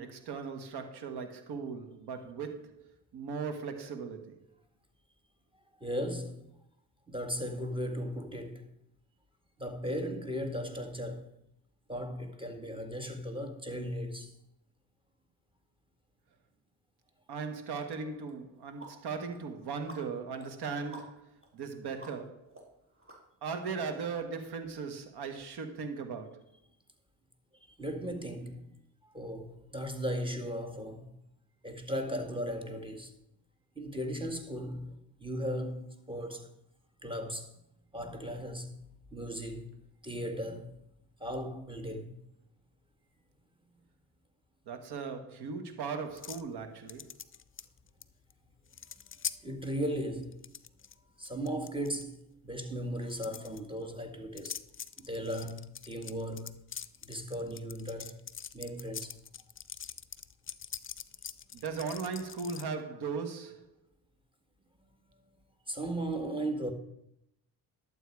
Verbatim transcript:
external structure like school, but with more flexibility. Yes, that's a good way to put it. The parent create the structure, but it can be adjusted to the child needs. I'm starting to I'm starting to wonder, understand this better. Are there other differences I should think about? Let me think. Oh, that's the issue of uh, extracurricular activities. In traditional school, you have sports, clubs, art classes, music, theater, all built in. That's a huge part of school, actually. It really is. Some of kids' best memories are from those activities. They learn teamwork, discover new interests, make friends. Does online school have those? Some online programs